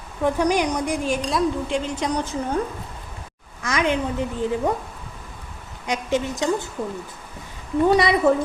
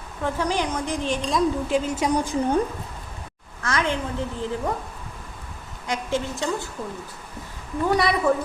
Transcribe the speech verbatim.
প্রথমে এর মধ্যে দিয়ে দিলাম দু টেবিল চামচ নুন আর এর মধ্যে দিয়ে দেব এক টেবিল চামচ হলুদ। নুন আর হলুদ